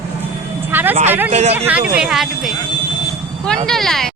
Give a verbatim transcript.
ছাড়ো ছাড়ো নিচে হাঁটবে হাঁটবে কোন ডলায়